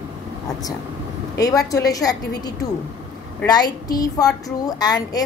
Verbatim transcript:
আচ্ছা, এইবার চলে এসো activity two. Write T for true and a